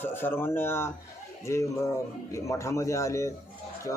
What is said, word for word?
सर्वांना जे मठामध्ये आले किंवा